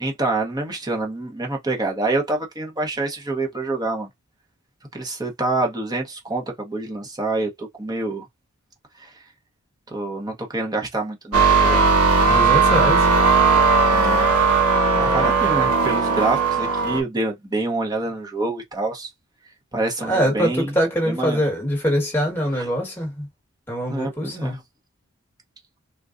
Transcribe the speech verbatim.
Então, é no mesmo estilo, na mesma pegada. Aí eu tava querendo baixar esse jogo aí pra jogar, mano. Só que ele tá duzentos conto, acabou de lançar, e eu tô com meio. Tô, não tô querendo gastar muito não, tá ligado? duzentos reais? Mas vale a pena, pelos gráficos aqui, eu dei, dei uma olhada no jogo e tal. Parece um jogo É, pra tu que bem, tá bem querendo maneiro. fazer diferenciar, né, o negócio, é uma boa É, pois posição. é.